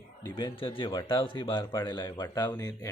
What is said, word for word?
debenture જે વટાવથી બહાર પાડેલા હોય વટાવની